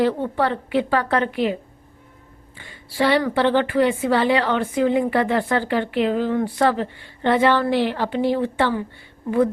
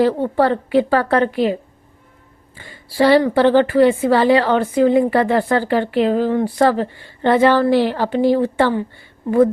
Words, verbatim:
ऊपर कृपा करके स्वयं प्रकट हुए शिवालय और शिवलिंग का दर्शन करके उन सब राजाओं ने अपनी उत्तम बुद्धि